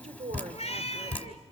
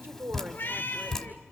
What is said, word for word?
door.